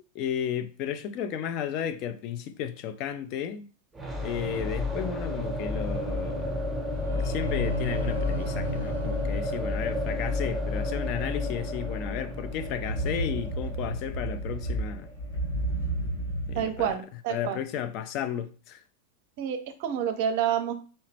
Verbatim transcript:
Eh, pero yo creo que más allá de que al principio es chocante, eh, después uno como que lo... siempre tiene algún aprendizaje, ¿no? Como que decís, bueno, a ver, fracasé, pero hacer un análisis y decís, bueno, a ver, ¿por qué fracasé y cómo puedo hacer para la próxima, eh, Tal cual, para, para tal la cual. próxima pasarlo? Sí, es como lo que hablábamos